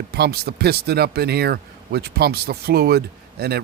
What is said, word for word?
It pumps the piston up in here, which pumps the fluid, and it